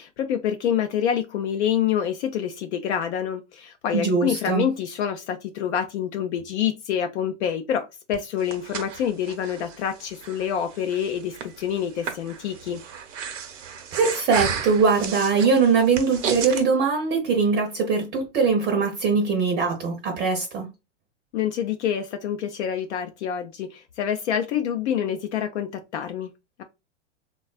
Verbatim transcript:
proprio perché i materiali come legno e setole si degradano. Poi alcuni Giusto. frammenti sono stati trovati in tombe egizie e a Pompei, però spesso le informazioni derivano da tracce sulle opere e descrizioni nei testi antichi. Perfetto, guarda, io non avendo ulteriori domande ti ringrazio per tutte le informazioni che mi hai dato. A presto. Non c'è di che, è stato un piacere aiutarti oggi. Se avessi altri dubbi non esitare a contattarmi. A